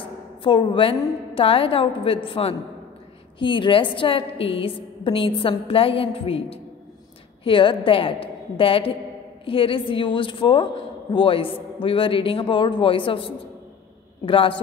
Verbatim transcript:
for when tired out with fun, he rests at ease beneath some pliant weed. Here that, that here is used for voice. We were reading about voice of grass.